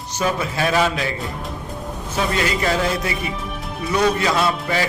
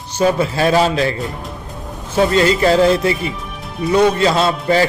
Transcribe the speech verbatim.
सब हैरान रह गए। सब यही कह रहे थे कि लोग यहाँ बैठ